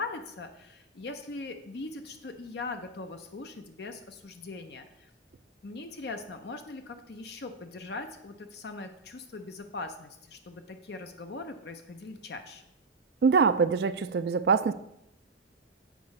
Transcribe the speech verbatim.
нравится, если видит, что и я готова слушать без осуждения. Мне интересно, можно ли как-то еще поддержать вот это самое чувство безопасности, чтобы такие разговоры происходили чаще? Да, поддержать чувство безопасности